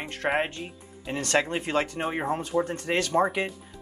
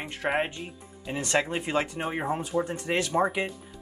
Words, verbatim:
strategy. And then secondly, if you'd like to know what your home's worth in today's market,